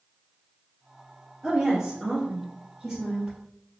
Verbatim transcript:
Oh, yes, often. He smiled.